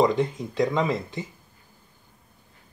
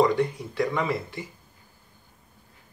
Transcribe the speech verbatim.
corde internamente